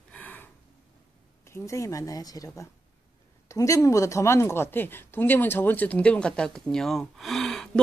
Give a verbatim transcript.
굉장히 많아요, 재료가. 동대문보다 더 많은 것 같아. 동대문 저번 주에 동대문 갔다 왔거든요.